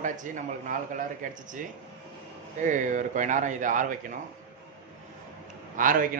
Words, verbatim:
ஆச்சு நம்மளுக்கு நாலு கலர் கிடச்சிச்சு. ஒரு கொஞ்ச நேரம் இதை ஆற வைக்கணும். ஆற வைக்கணும்